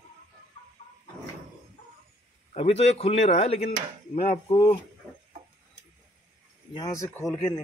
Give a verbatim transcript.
अभी तो ये खुल नहीं रहा है, लेकिन मैं आपको यहाँ से खोल के